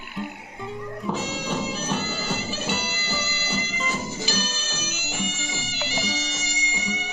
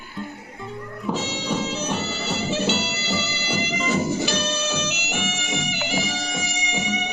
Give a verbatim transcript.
(no speech)